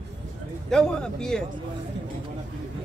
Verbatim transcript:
That one appears.